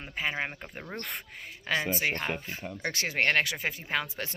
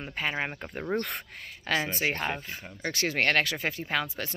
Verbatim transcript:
the panoramic of the roof, and so you have, or excuse me, an extra fifty pounds, but it's